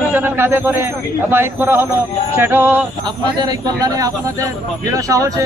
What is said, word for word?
জনের কাঁধে করে বাইক করা হলো, সেটাও আপনাদের এই কল্যাণে আপনাদের দৃঢ় সাহসে